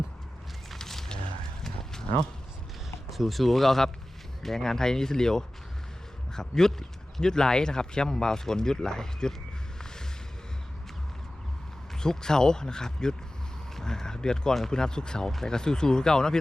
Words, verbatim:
เอาสู้ๆเราครับแรงงานไทยอิสราเอลนะครับยุดยุดไหลนะครับแชมป์บาวสวนยุดไหลยุดซุกเสานะครับยุดเดือนก่อนกับพื้นทับซุกเสาแต่ก็สู้ๆเก่านะพี่